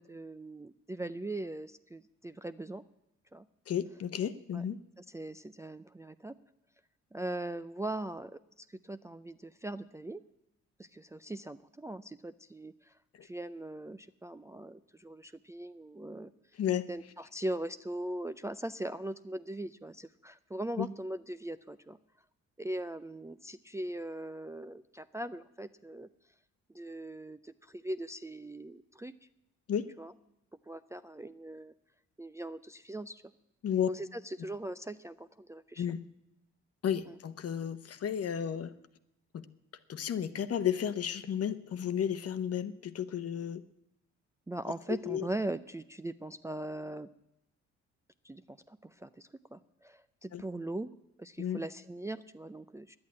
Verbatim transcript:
de, mmh, d'évaluer, heu, ce que tes vrais besoins, tu vois? OK, OK. Mmh Ouais, mh. ça c'est c'est déjà une première étape. Heu, voir, heu, ce que toi tu as envie de faire de ta vie, parce que ça aussi c'est important, hein. Si toi tu tu aimes, heu, je sais pas moi, heu, toujours le shopping ou heu, tu Ouais. aimes sortir au resto, heu, tu vois? Ça c'est un autre mode de vie, tu vois? C'est faut faut vraiment voir Oui. ton mode de vie à toi, tu vois? Et hem, si tu es, heu, capable en fait, heu, de te priver de ces trucs, tu Oui. vois? Pour pouvoir faire, heu, une, heu, une vie en autosuffisance, tu vois? Ouais. Donc c'est ça, c'est toujours, heu, ça qui est important de réfléchir. Mmh. Oui, Mmh. donc heu, vrai, heu, OK. Donc si on est capable de faire les choses nous-mêmes, vaut mieux les faire nous-mêmes plutôt que de Bah, en fait, en d'essayer. vrai, heu, tu tu dépenses pas, tu dépenses pas pour faire des trucs, quoi. Peut-être pour l'eau, parce qu'il faut Mmh. l'assainir, tu vois? Donc heu, ch